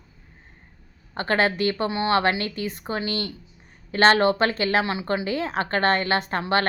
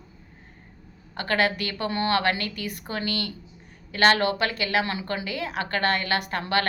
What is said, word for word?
అక్కడ దీపము అవన్నీ తీసుకొని ఇలా లోపలికి వెళ్ళామనుకోండి, అక్కడ ఇలా స్తంభాలు